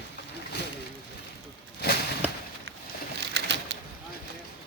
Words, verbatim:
(no speech)